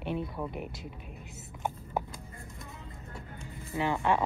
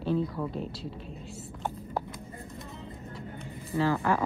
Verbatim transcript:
any Colgate toothpaste. Now, I